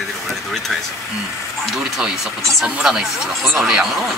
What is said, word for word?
애들이 원래 놀이터에서 응 놀이터 있었거든. 건물 하나 있었잖아. 거기 원래 양로